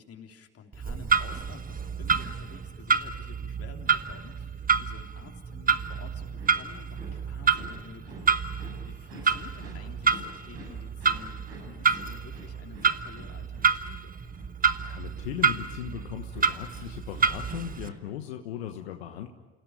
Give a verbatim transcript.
Nämlich spontanen Ausland bin ich unterwegs, gesundheitliche Beschwerden bekommen, um so einen Arzttermin vor Ort zu bekommen, war quasi unmöglich. Wie funktioniert denn eigentlich Telemedizin? Ist das wirklich eine sinnvolle Alternative? Ja, mit Telemedizin bekommst du ärztliche Beratung, Diagnose oder sogar Behandlung.